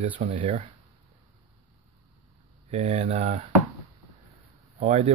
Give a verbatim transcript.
This one here, and uh, all I did